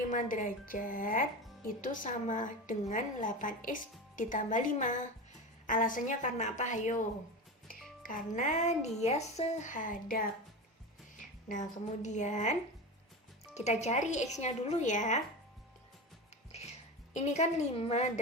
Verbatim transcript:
lima derajat itu sama dengan delapan X ditambah lima. Alasannya karena apa? Hayo. Karena dia sehadap. Nah, kemudian kita cari X-nya dulu ya. Ini kan lima